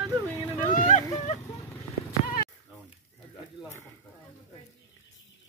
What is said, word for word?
Tumingin na daw.